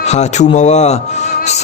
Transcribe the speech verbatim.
Hachuma wa